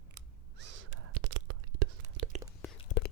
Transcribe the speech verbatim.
satellite, satellite, satellite.